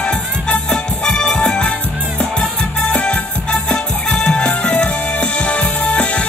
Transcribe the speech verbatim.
(no speech)